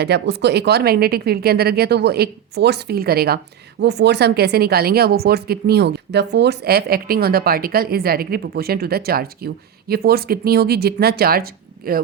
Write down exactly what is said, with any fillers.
जब उसको एक और मैग्नेटिक फील्ड के अंदर रख गया तो वो एक फोर्स फील करेगा। वो फोर्स हम कैसे निकालेंगे और वो फोर्स कितनी होगी? The force F acting on the particle is directly proportion to the charge Q. ये फोर्स कितनी होगी? जितना चार्ज